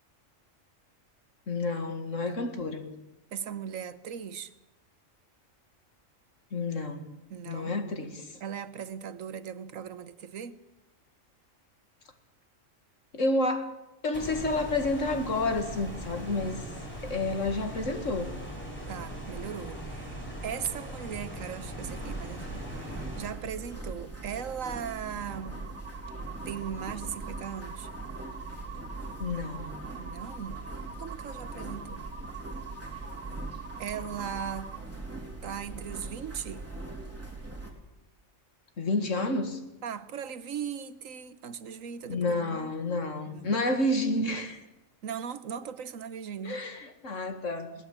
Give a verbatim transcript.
Não, não é cantora. Essa mulher é atriz? Não, não é Não. atriz. Ela é apresentadora de algum programa de T V? Eu, a- eu não sei se ela apresenta agora, assim, sabe? Mas ela já apresentou. Tá, melhorou. Essa mulher, cara, eu acho que eu sei quem, mas já apresentou. Ela tem mais de cinquenta anos? Não. Não? Como que ela já apresentou? Ela tá entre os vinte. Vinte anos? Tá, por ali vinte, antes dos vinte, ou depois dos vinte. Não, não. Não é a Virgínia. Não, não, não tô pensando na Virgínia. Ah, tá.